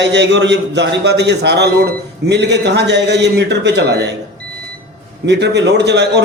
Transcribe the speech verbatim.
जाएगी और ये जाहिर बात है ये सारा लोड मिल के कहाँ जाएगा, ये मीटर पे चला जाएगा, मीटर पे लोड चला और